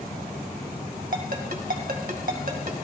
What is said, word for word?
(no speech)